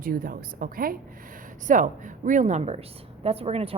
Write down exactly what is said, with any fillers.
do those, okay? So real numbers, that's what we're going to talk